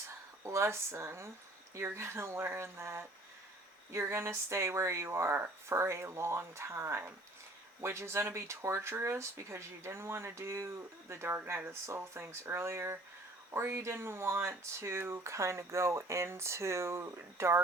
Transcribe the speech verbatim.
lesson, you're going to learn that you're going to stay where you are for a long time, which is going to be torturous because you didn't want to do the Dark Night of the Soul things earlier, or you didn't want to kind of go into dark